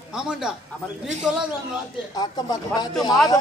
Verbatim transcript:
ஆமாண்டா நீ சொல்லாத அக்கம் பக்கம்